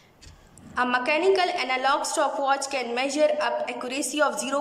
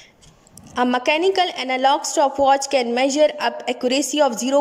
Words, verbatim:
A mechanical analog stopwatch can measure up accuracy of zero